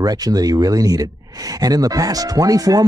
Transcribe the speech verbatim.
direction that he really needed. And in the past twenty-four